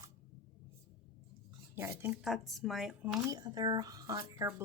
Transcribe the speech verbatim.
Yeah, I think that's my only other hot air balloon.